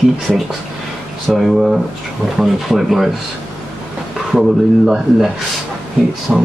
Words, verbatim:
heat sinks. So uh, let's try and find a point where it's probably le less heat sunk.